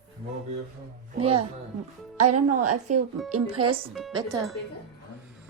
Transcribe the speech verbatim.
More beautiful? Yeah. I don't know. I feel impressed better.